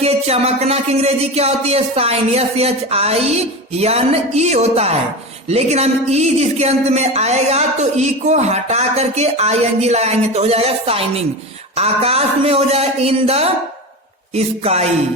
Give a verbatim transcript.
कि चमकना की अंग्रेजी क्या होती है, shine, S H I N E होता है, लेकिन हम ई जिसके अंत में आएगा तो ई को हटा करके आई एन जी लगाएंगे तो हो जाएगा शाइनिंग। आकाश में हो जाए इन द स्काई।